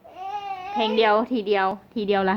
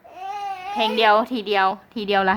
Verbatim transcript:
เพลงเดียวทีเดียวทีเดียวละ